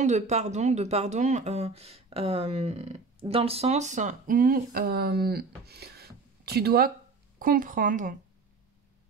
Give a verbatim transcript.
de pardon, de pardon, euh, euh, dans le sens où euh, tu dois comprendre